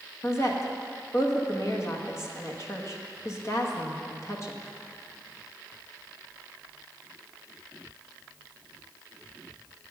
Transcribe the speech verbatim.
Cosette, both at the mayor's office and at church, was dazzling and touching.